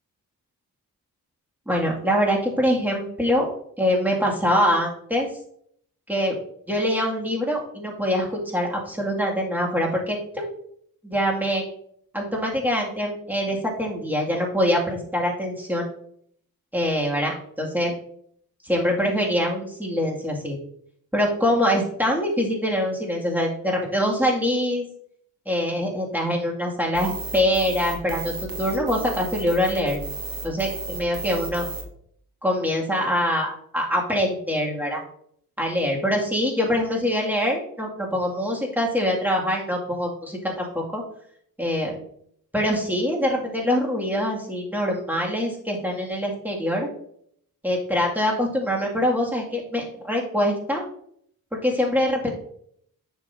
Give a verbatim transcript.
Bueno, la verdad que, por ejemplo, eh, me pasaba antes que yo leía un libro y no podía escuchar absolutamente nada afuera porque ¡tuc! Ya me automáticamente eh, desatendía, ya no podía prestar atención, eh, ¿verdad? Entonces, siempre prefería un silencio así. Pero como es tan difícil tener un silencio, o sea, de repente vos salís, eh, estás en una sala de espera, esperando tu turno, vos sacás tu libro a leer. Entonces, medio que uno comienza a, a aprender, ¿verdad? A leer. Pero sí, yo por ejemplo, si voy a leer, no, no pongo música, si voy a trabajar, no pongo música tampoco. Eh, pero sí, de repente los ruidos así normales que están en el exterior, eh, trato de acostumbrarme, pero vos sabés que me recuesta, porque siempre de repente